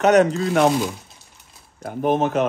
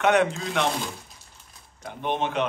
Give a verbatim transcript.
kalem gibi bir namlu. Yani dolma kahve.